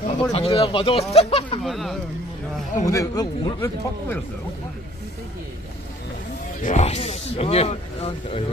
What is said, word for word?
자기 대학 맞아봤어. 근데 왜, 왜 이렇게 팍팍해졌어요? 야, 형님.